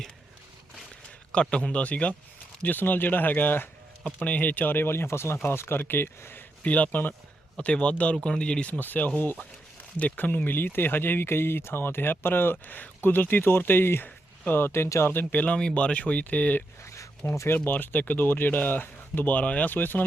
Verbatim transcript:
ਘੱਟ ਹੁੰਦਾ ਸੀਗਾ, ਜਿਸ ਨਾਲ ਜਿਹੜਾ ਹੈਗਾ ਆਪਣੇ ਇਹ ਚਾਰੇ ਵਾਲੀਆਂ ਫਸਲਾਂ ਖਾਸ ਕਰਕੇ ਪੀਲਾਪਣ ਅਤੇ ਵਾਧਾ ਰੁਕਣ ਦੀ ਜਿਹੜੀ ਸਮੱਸਿਆ ਉਹ ਦੇਖਣ ਨੂੰ ਮਿਲੀ। ਅਤੇ ਹਜੇ ਵੀ ਕਈ ਥਾਵਾਂ 'ਤੇ ਹੈ, ਪਰ ਕੁਦਰਤੀ ਤੌਰ 'ਤੇ ਹੀ ਤਿੰਨ ਚਾਰ ਦਿਨ ਪਹਿਲਾਂ ਵੀ ਬਾਰਿਸ਼ ਹੋਈ ਅਤੇ ਹੁਣ ਫਿਰ ਬਾਰਿਸ਼ ਦਾ ਇੱਕ ਦੌਰ ਜਿਹੜਾ ਦੁਬਾਰਾ ਆਇਆ। ਸੋ ਇਸ ਨਾਲ